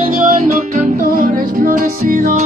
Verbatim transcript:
En los cantores florecidos.